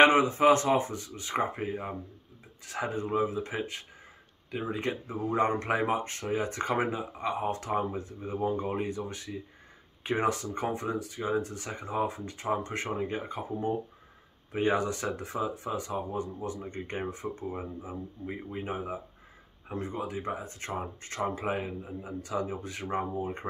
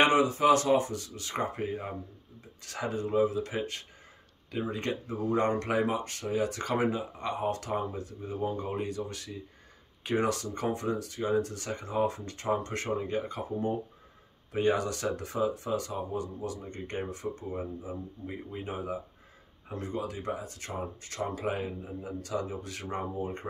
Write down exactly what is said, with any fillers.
I know the first half was, was scrappy, um, just headed all over the pitch. Didn't really get the ball down and play much. So yeah, to come in at, at half time with, with a one goal lead, obviously giving us some confidence to go into the second half and to try and push on and get a couple more. But yeah, as I said, the fir first half wasn't wasn't a good game of football, and, and we, we know that. And we've got to do better to try and, to try and play and, and, and turn the opposition around more and correct.